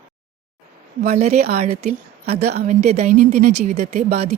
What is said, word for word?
വളരെ ആഴത്തിൽ അത് അവൻ്റെ ദൈനംദിന ജീവിതത്തെ ബാധിക്കുന്നു.